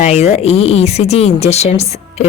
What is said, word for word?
അതായത് ഈ E C G injections